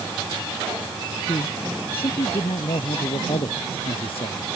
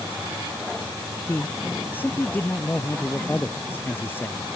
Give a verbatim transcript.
He simply did not know how to work out of it, as he said.